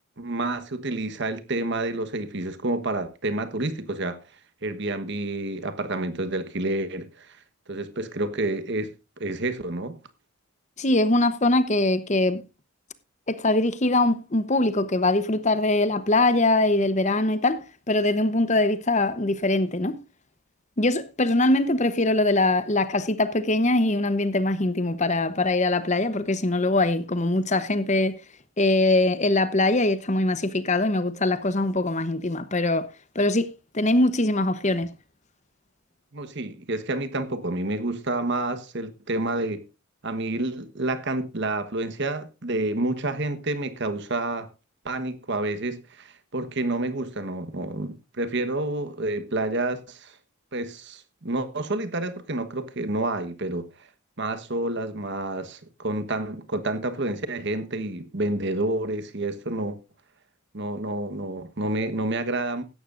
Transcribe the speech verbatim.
más se utiliza el tema de los edificios como para tema turístico, o sea, Airbnb, apartamentos de alquiler. Entonces, pues creo que es, es eso, ¿no? Sí, es una zona que, que está dirigida a un, un público que va a disfrutar de la playa y del verano y tal, pero desde un punto de vista diferente, ¿no? Yo s- personalmente prefiero lo de la- las casitas pequeñas y un ambiente más íntimo para, para ir a la playa, porque si no luego hay como mucha gente eh, en la playa y está muy masificado y me gustan las cosas un poco más íntimas, pero, pero sí, tenéis muchísimas opciones. No, sí, y es que a mí tampoco, a mí me gusta más el tema de, a mí l- la, can- la afluencia de mucha gente me causa pánico a veces porque no me gusta, no, no, prefiero eh, playas, pues, no, no solitarias porque no creo que no hay, pero más solas, más con tan, con tanta afluencia de gente y vendedores y esto no, no, no, no, no me, no me agrada